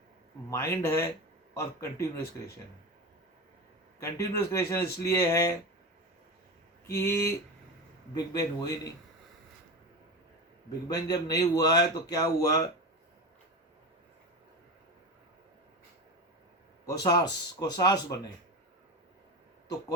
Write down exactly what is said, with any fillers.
Mind है और continuous creation है। कंटिन्यूस क्रिएशन इसलिए है कि बिग बैंग हुआ ही नहीं। बिग बैंग जब नहीं हुआ है तो क्या हुआ, कोसार्स कोसार्स बने। तो